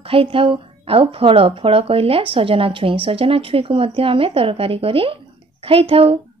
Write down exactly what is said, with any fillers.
खाइथाउ। आउ फल फल कहले सजना छुई सजना छुई को मध्य आमे तरकारी करी खाइथाउ।